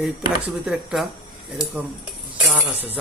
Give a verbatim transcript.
এই প্লাক্সের ভিতরে একটা এরকম জার আছে।